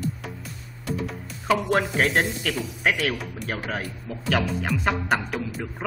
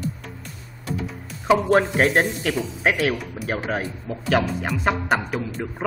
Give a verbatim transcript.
Không quên kể đến cây bụt trái tiêu, mình giàu trời, một chồng giảm sóc tầm trung được